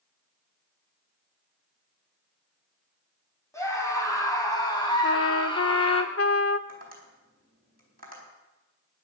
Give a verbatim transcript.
(no speech)